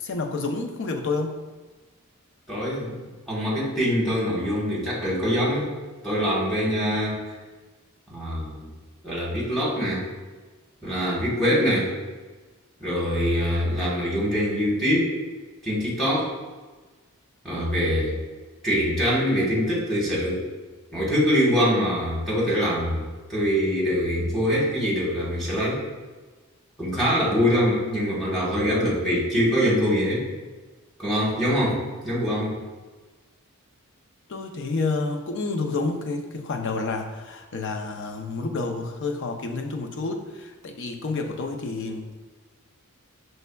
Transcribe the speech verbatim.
Xem nào có giống công việc của tôi không? Tới, ông marketing tôi nội dung thì chắc là có giống. Tôi làm bên uh, gọi là viết blog này, là viết web này, rồi uh, làm nội dung trên YouTube, trên TikTok, uh, về truyện tranh, về tin tức thời sự, mọi thứ có liên quan mà tôi có thể làm, tôi đều info hết, cái gì được là mình sẽ lấy. Cũng khá là vui thôi, nhưng mà ban đầu hơi áp lực vì chưa có doanh thu gì hết. Còn ông, giống không? Giống của ông? Tôi thấy ờ, cũng giống giống cái cái khoản đầu là là một lúc đầu hơi khó kiếm doanh thu một chút, tại vì công việc của tôi thì